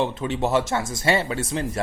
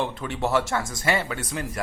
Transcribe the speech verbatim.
थोड़ी बहुत चांसेस हैं, बट इसमें